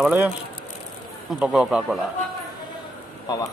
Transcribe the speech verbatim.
¿Vale? Un poco de Coca-Cola. Para abajo.